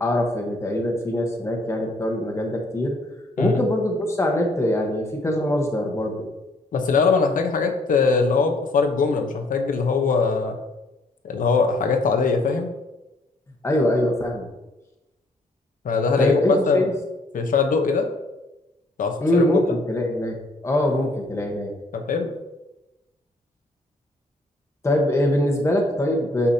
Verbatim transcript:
أعرف إن تقريبًا في ناس هناك يعني بتوع المجال ده كتير، وممكن إمم. برضه تبُص على النت يعني في كذا مصدر برضه. بس الأغلب أنا هاحتاج حاجات آه، اللي هو بتختار الجملة، مش هاحتاج اللي هو اللي هو حاجات عادية، فاهم؟ أيوه، أيوه فاهمك. فده هالاقيه طيب أنت مثلا شايف في شارع الدقي ده بتاع تفسير إمم، ممكن الجملة. تلاقي هناك، آه ممكن تلاقي هناك. طب حلو. طيب آآ بالنسبة لك طيب